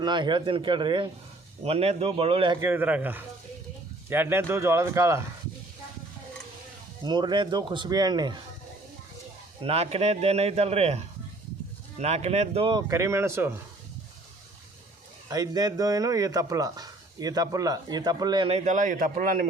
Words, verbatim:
ನಾ ಹೇಳ್ತೀನಿ ಕೇಳ್ರಿ. ಒಂದನೇದ್ದು ಬೆಳ್ಳುಳ್ಳಿ ಹಾಕಿವಿ ಇದ್ರಾಗ, ಎರಡನೇದ್ದು ಜೋಳದ ಕಾಳು, ಮೂರನೇದ್ದು ಕುಸುಬಿ ಎಣ್ಣೆ, ನಾಲ್ಕನೇದ್ದು ಏನೈತಲ್ರಿ ನಾಲ್ಕನೇದ್ದು ಕರಿಮೆಣಸು, ಐದನೇದ್ದು ಏನು ಈ ತಪ್ಪಲ ಈ ತಪ್ಪಲ ಈ ತಪ್ಪಲ ಏನೈತಲ್ಲ ಈ ತಪ್ಪಲ ನಿಮ್ಗೆ